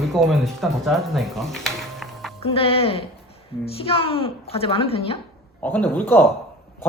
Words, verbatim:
우리 거 오면 식단 다 짜야 된다니까. 근데 음. 식용 과제 많은 편이야? 아 근데 우리 거